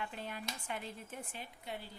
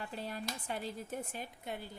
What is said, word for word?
આપણે આને સારી રીતે સેટ કરી લઈએ.